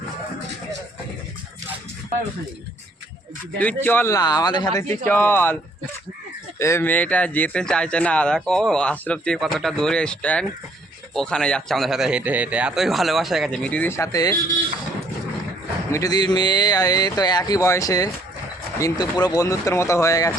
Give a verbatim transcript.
তুই চল না আমাদের সাথে, তুই চল। এই মেয়েটা যেতে চাইছে না, দেখো আশরাফ থেকে কতটা দূরে স্ট্যান্ড, ওখানে যাচ্ছে আমাদের সাথে হেঁটে হেঁটে। এতই ভালোবাসা গেছে মিঠুদির সাথে। মিঠুদির মেয়ে আর এ তো একই বয়সে, কিন্তু পুরো বন্ধুত্বের মতো হয়ে গেছে।